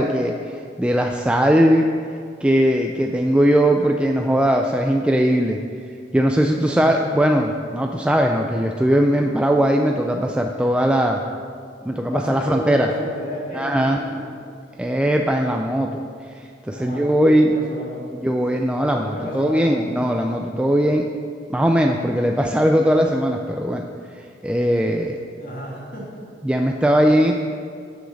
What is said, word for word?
que, de la sal que, que tengo yo, porque no joda, o sea, es increíble. Yo no sé si tú sabes, bueno, no, tú sabes, ¿no? Que yo estuve en, en Paraguay y me toca pasar toda la, me toca pasar la frontera. Ajá, epa, en la moto. Entonces yo voy, yo voy, no, la moto todo bien, no, la moto todo bien, más o menos, porque le pasa algo todas las semanas, pero bueno. Eh, ya me estaba allí